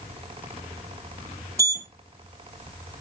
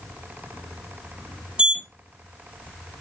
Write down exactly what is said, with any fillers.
(no speech)